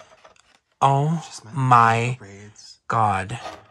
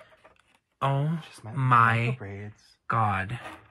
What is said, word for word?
Oh my God.